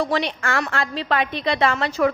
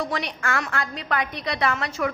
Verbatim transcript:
लोगों ने आम आदमी पार्टी का दामन छोड़